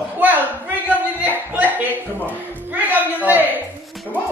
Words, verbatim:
Well, bring up your damn leg. Come on. Bring up your uh, leg. Come on.